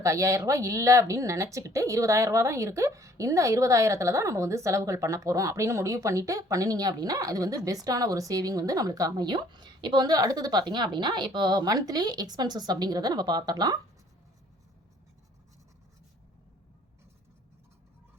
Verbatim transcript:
ஐயாயிரம் ரூபாய் இல்லை அப்படின்னு நினச்சிக்கிட்டு இருபதாயிரம் ரூபா தான் இருக்குது, இந்த இருபதாயிரத்தில் தான் நம்ம வந்து செலவுகள் பண்ண போகிறோம் அப்படின்னு முடிவு பண்ணிவிட்டு பண்ணினீங்க அப்படின்னா அது வந்து பெஸ்ட்டான ஒரு சேவிங் வந்து நம்மளுக்கு அமையும். இப்போ வந்து அடுத்தது பார்த்தீங்க அப்படின்னா இப்போ மந்த்லி எக்ஸ்பென்சஸ் அப்படிங்கிறத நம்ம பார்த்துடலாம்.